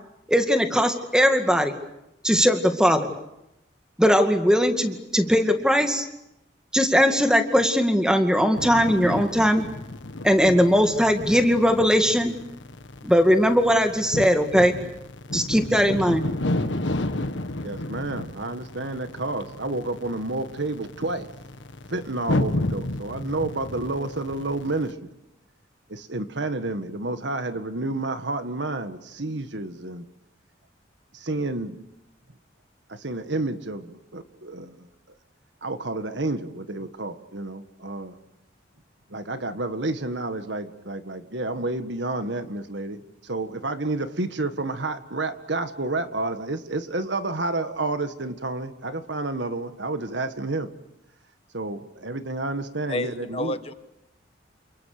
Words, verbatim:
It's going to cost everybody to serve the Father. But are we willing to, to pay the price? Just answer that question in, on your own time, in your own time, and, and the Most High give you revelation. But remember what I just said, okay? Just keep that in mind. Yes, ma'am. I understand that cost. I woke up on the morgue table twice, fentanyl overdose. So I know about the lowest of the low ministry. It's implanted in me. The Most High had to renew my heart and mind with seizures and seeing, I seen an image of, uh, I would call it an angel, what they would call, you know. Uh, like I got revelation knowledge, like, like, like, yeah, I'm way beyond that, Miss Lady. So if I can need a feature from a hot rap, gospel rap artist, it's, it's, it's other hotter artists than Tony. I can find another one. I was just asking him. So everything I understand. Hey, you know what,